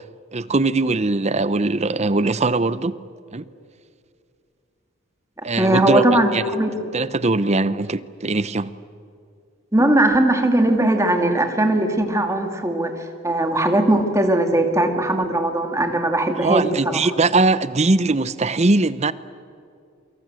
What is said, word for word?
الكوميدي وال... وال... والاثاره برضو. تمام. آه، آه، هو والدراما طبعا يعني. الكوميدي. الثلاثه دول يعني ممكن تلاقيني فيهم. المهم أهم حاجة نبعد عن الأفلام اللي فيها عنف و- آه، وحاجات مبتذلة زي بتاعت محمد رمضان، أنا ما اه بحبهاش دي بصراحة. بقى دي اللي مستحيل ان